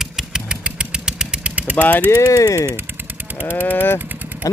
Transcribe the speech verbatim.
สบายดีเออ